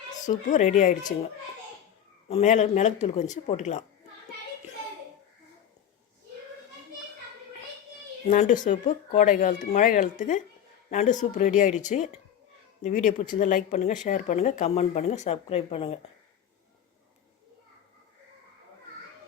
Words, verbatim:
Soup ready ஆகிடுச்சுங்க. மேலே மிளகுத்தூள் கொஞ்சம் போட்டுக்கலாம். நண்டு சூப்பு கோடை காலத்துக்கு மழை காலத்துக்கு நண்டு சூப்பு ரெடி ஆகிடுச்சு. இந்த வீடியோ பிடிச்சிருந்தால் லைக் பண்ணுங்கள், ஷேர் பண்ணுங்கள், கமெண்ட் பண்ணுங்கள், சப்ஸ்கிரைப் பண்ணுங்கள்.